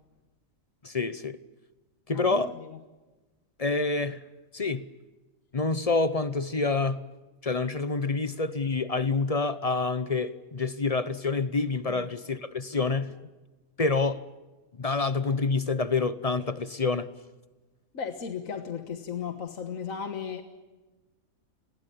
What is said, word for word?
Sì, sì. Che però, Almeno. eh, sì, non so quanto sia, cioè da un certo punto di vista ti aiuta a anche gestire la pressione, devi imparare a gestire la pressione, però dall'altro punto di vista è davvero tanta pressione. Beh, sì, più che altro perché se uno ha passato un esame